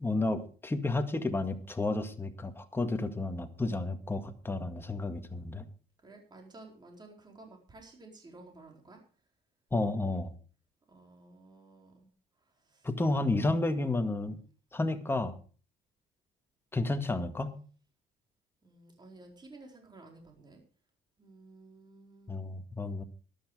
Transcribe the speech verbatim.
워낙 티비 화질이 많이 좋아졌으니까 바꿔드려도 난 나쁘지 않을 것 같다라는 생각이 드는데. 그래? 완전 완전 큰 거 막 팔십 인치 이런 거 말하는 거야? 어, 어. 어, 보통 한 이, 삼백이면은 사니까 괜찮지 않을까? 음, 아니 난 티비는 생각을 안 해봤네. 음, 어, 그럼